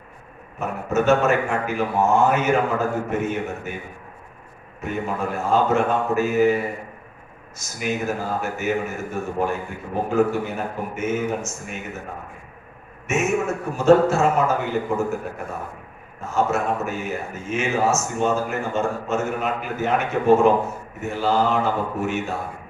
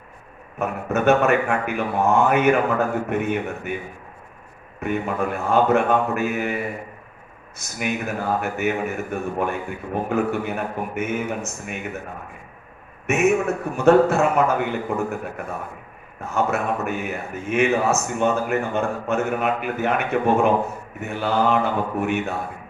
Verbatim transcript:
பிரதமரை காட்டிலும் ஆயிரம் மடங்கு பெரியவர் தேவன். பிரியமானவர்களே, ஆபிரகாமுடைய சிநேகிதனாக தேவன் இருந்தது போல இன்றைக்கு உங்களுக்கும் எனக்கும் தேவன் சிநேகிதனாக, தேவனுக்கு முதல் தரமானவைகளை கொடுக்கத்தக்கதாக ஆபிரகாமுடைய அந்த ஏழு ஆசீர்வாதங்களை நம்ம வருகிற நாட்களில் தியானிக்க போகிறோம். இதெல்லாம் நமக்கு உரியதாக